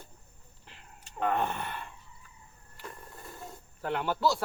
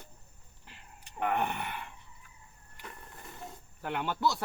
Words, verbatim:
Salamat po.